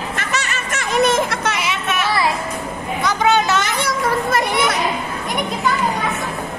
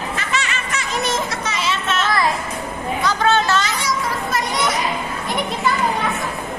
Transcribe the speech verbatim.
Kakak, kakak ini, kakak, kakak. Ngobrol dong. Ayo teman-teman ini. Ini kita mau masuk